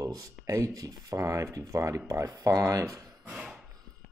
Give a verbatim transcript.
eighty-five divided by five.